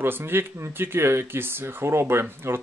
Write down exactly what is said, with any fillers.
Не тільки якісь хвороби